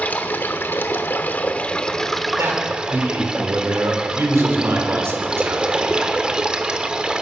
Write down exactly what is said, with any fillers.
Thank you for your views of my website.